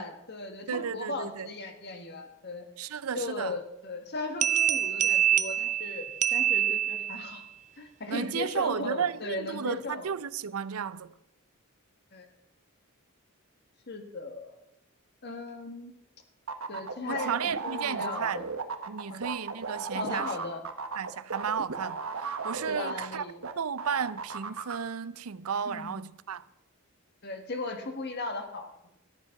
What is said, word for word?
对对，他是对对对对对，国宝级的演演员，对，是的，是的，就对，虽然说歌舞有点多，但是但是就是还好，还可以接能接受。我觉得受，对，能印度的他就接受，是喜欢这样子的。对，是的，嗯，对，其实我强还有烈推荐你去看，你可以那个闲好的暇时好的，看一下，还蛮好看的。我是的是看安利，豆瓣评分挺高，然后嗯，去看。对，结果出乎意料的好，